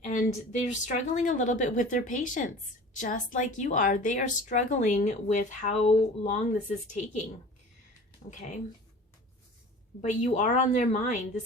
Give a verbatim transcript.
and they're struggling a little bit with their patience, just like you are. They are struggling with how long this is taking, okay? But you are on their mind. This